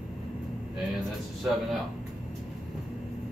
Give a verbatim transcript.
And that's a seven out.